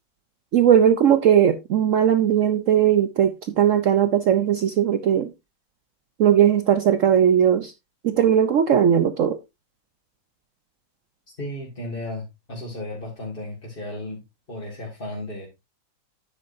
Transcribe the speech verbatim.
y vuelven como que un mal ambiente y te quitan las ganas de hacer ejercicio porque no quieres estar cerca de ellos y terminan como que dañando todo. Sí, tiende a, a suceder bastante, en especial por ese afán de,